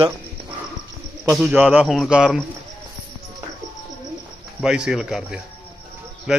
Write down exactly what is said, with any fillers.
ਪਸ਼ੂ ਜ਼ਿਆਦਾ ਹੋਣ ਕਾਰਨ ਬਾਈ ਸੇਲ ਕਰਦੇ ਆ। ਲੈ